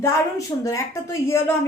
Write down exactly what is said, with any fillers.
দারুণ সুন্দর। একটা তো ইয়েলো আমি